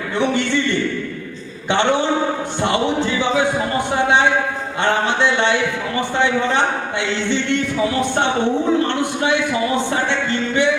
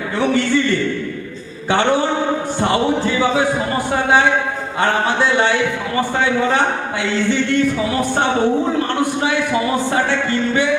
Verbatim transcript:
এবং ইজিলি, কারণ সাউথ যেভাবে সমস্যা দেয় আর আমাদের লাইফ সমস্যায় ভরা, তাই ইজিলি সমস্যা বহুল মানুষরাই সমস্যাটা কিনবে।